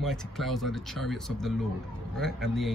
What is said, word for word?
Mighty clouds are the chariots of the Lord, right? And the